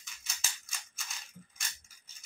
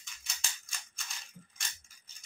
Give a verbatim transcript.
(no speech)